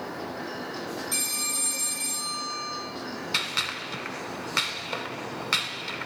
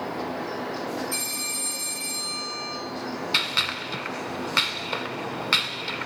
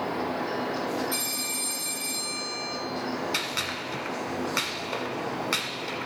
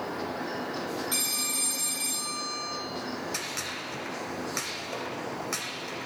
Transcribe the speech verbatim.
(no speech)